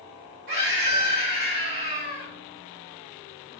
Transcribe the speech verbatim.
(no speech)